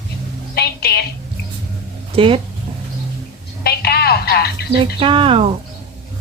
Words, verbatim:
ได้เจ็ดเจ็ดได้เก้าค่ะได้เก้า